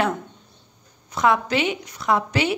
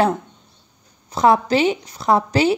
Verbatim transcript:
un. Frapper, frapper,